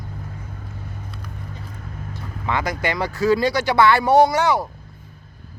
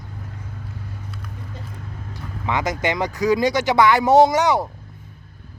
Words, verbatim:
มาตั้งแต่เมื่อคืนนี้ก็จะบ่ายโมงแล้ว